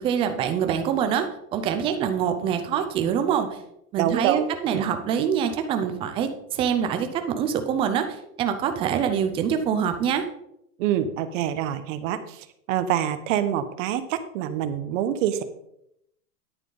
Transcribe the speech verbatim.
Khi là bạn người bạn của mình á, cũng cảm giác là ngột ngạt, khó chịu, đúng hông? Mình Đúng, thấy cái đúng. cách này là hợp lý nha, chắc là mình phải xem lại cái cách mà ứng xử của mình á, để mà có thể là điều chỉnh cho phù hợp nha. Ừm, ô rồi, hay quá. Ờ, và thêm một cái cách mà mình muốn chia sẻ